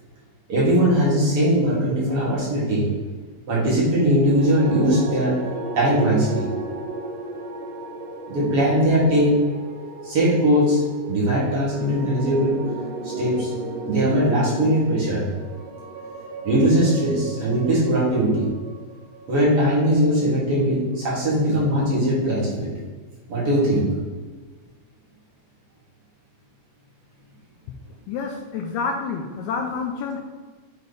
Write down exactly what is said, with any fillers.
Everyone has the same work twenty-four hours in a day, but disciplined individuals use their time wisely. They plan their day, set goals, divide tasks into manageable steps. They avoid last minute pressure, reduce stress, and increase productivity. When time is used effectively, success becomes much easier to achieve it. What do you think? Yes, exactly. As I mentioned,